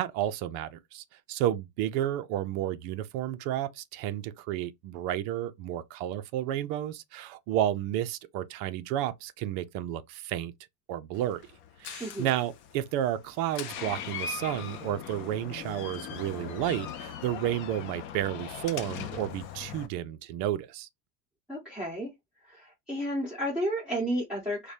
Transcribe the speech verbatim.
That also matters. So, bigger or more uniform drops tend to create brighter, more colorful rainbows, while mist or tiny drops can make them look faint or blurry. Hmm. Now, if there are clouds blocking the sun, or if the rain shower is really light, the rainbow might barely form or be too dim to notice. Okay. And are there any other